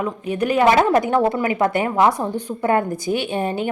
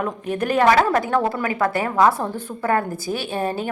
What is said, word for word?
எதுலையா வடகம் பார்த்தீங்கன்னா ஓப்பன் பண்ணி பார்த்தேன், வாசம் வந்து சூப்பராக இருந்துச்சு. நீங்கள்